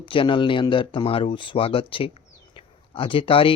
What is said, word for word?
ચેનલની અંદર તમારું સ્વાગત છે। આજે તારીખ